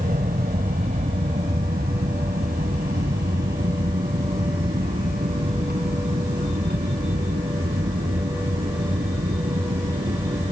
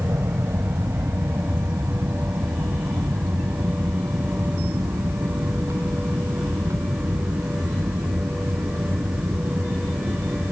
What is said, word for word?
(no speech)